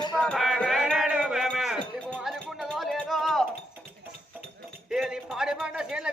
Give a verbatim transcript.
అనుకున్నదో లేదో ఏది పాడి పంట చేల